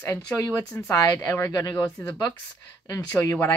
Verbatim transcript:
and show you what's inside, and we're going to go through the books and show you what I